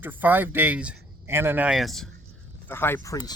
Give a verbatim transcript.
After five days, Ananias, the high priest,